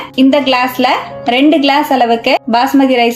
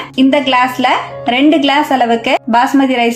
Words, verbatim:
இந்த கிளாஸ்ல ரெண்டு கிளாஸ் அளவுக்கு பாஸ்மதி ரைஸ்